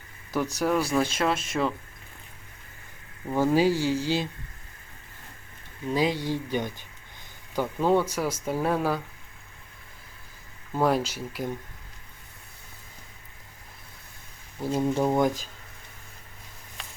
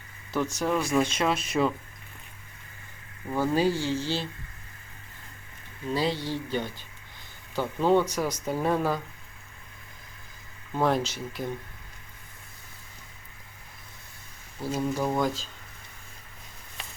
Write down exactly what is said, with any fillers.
то це означає, що вони її не їдять. Так, ну оце остальне на меншеньким. Будемо давати